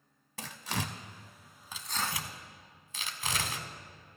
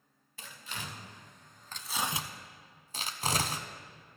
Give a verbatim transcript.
(no speech)